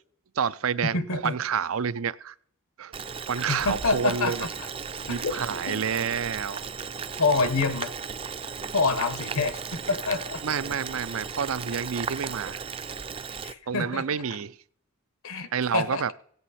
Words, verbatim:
จอดไฟแดงควันขาวเลยทีเนี้ยควันขาวโพลนเลยรีบหายแล้วพ่อเยี่ยมเลยพ่อน้ำสีแค่ไม่ไม่ไม่ไม่พ่อตามสีแยกดีที่ไม่มาตรงนั้นมันไม่มีไอเราก็แบบ